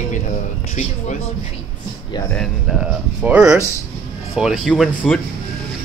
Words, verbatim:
With her treat first. Treats. Yeah, then uh, for us, for the human food,